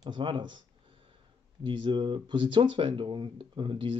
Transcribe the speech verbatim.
was war das? Diese Positionsveränderung, äh, die